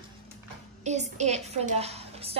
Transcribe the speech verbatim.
is it for the